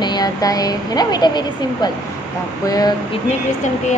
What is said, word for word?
नहीं आता है है ना बेटा, वेरी सिंपल। तो आपको किडनी क्वेश्चन के